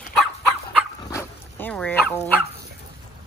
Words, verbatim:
and Rebel.